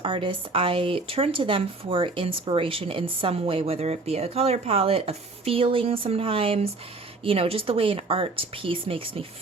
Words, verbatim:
artists, I turn to them for inspiration in some way, whether it be a color palette, a feeling sometimes, you know, just the way an art piece makes me